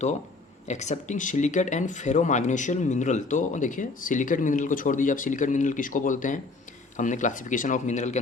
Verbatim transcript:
तो accepting silicate and फेरोमैग्नीशियल mineral, तो देखिए सिलिकेट मिनरल को छोड़ दीजिए आप। सिलिकेट मिनरल किसको बोलते हैं, हमने क्लासिफिकेशन ऑफ मिनरल के